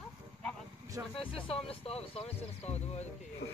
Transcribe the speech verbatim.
Jeg synes samle stave, samle sine stave, det var jo det ikke.